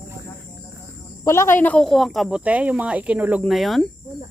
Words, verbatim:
Wala kayo nakukuhang kabute, yung mga ikinulog na yon? Wala.